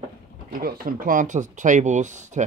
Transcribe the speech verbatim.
We've got some planter tables to